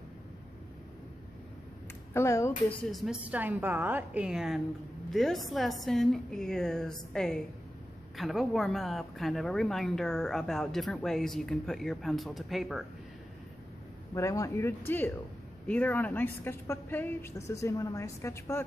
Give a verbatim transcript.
Hello, this is Miz Steinbach, and this lesson is a kind of a warm-up, kind of a reminder about different ways you can put your pencil to paper. What I want you to do, either on a nice sketchbook page, this is in one of my sketchbooks,